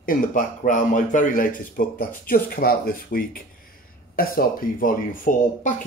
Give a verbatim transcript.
in the background my very latest book that's just come out this week, S R P Volume four, back